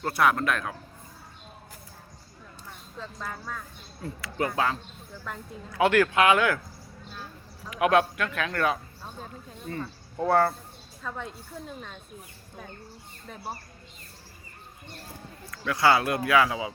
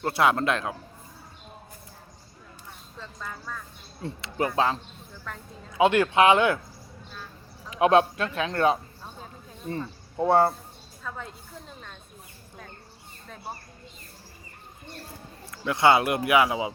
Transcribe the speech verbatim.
รสชาติมันได้ครับเปลือกบางมากเปลือกบางเปลือกบางจริงนะคะเอาดิพาเลยเอาแบบแข็งๆเลยละเอาแบบแข็งๆเพราะว่าถ้าไว้อีกขึ้นหนึ่งหนาสิได้ได้บล็อกแม่ค้าเริ่มย่านแล้วว่า